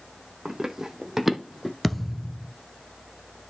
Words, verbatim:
(no speech)